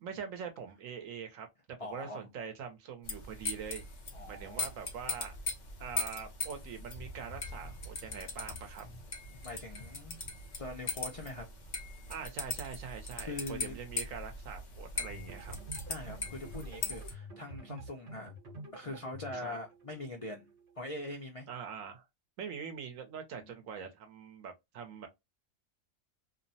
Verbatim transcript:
ไม่ใช่ไม่ใช่ผม เอ เอ ครับแต่ผอ๋อมก็ได้สนใจซัมซุงอยู่พอดีเลยอ๋หมายถึงว่าอแบบว่าอ่าปกติมันมีการรักษาโหยังไงบ้างปะครับหมายถึงตัวนิวโค้ดใช่ไหมครับอ่าใช่ใช่ใช่ใช่คือปกติมันจะมีการรักษาโหดอะไรอย่างเงี้ยครับใช่ครับคือจะพูดอย่างนี้คือทางซัมซุงอ่ะคือเขาจะครับไม่มีเงินเดือนของเอเอมีไหมอ่าอ่าไม่มีไม่มีนอกจากจนกว่าจะทำแบบทำแบบ